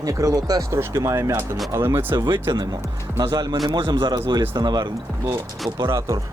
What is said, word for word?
Крило теж трошки має м'ятину, але ми це витягнемо. На жаль, ми не можемо зараз вилізти наверх, бо оператор